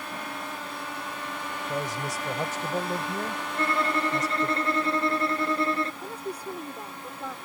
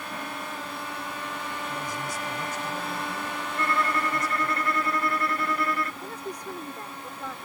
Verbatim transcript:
Da ist Mister Hutz gewonnen hier.